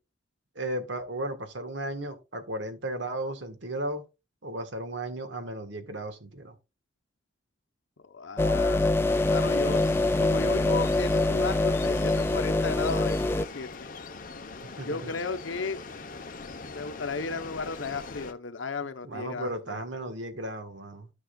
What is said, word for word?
Eh, pa- o bueno, pasar un año a cuarenta grados centígrados o pasar un año a menos diez grados centígrados. Ah, claro, yo, como yo vivo en un lugar donde es menos cuarenta grados, hay que decir, yo creo que me gustaría ir a un lugar donde haga frío, donde haga menos diez Mano, pero grados estás a centígrados. menos diez grados, mano.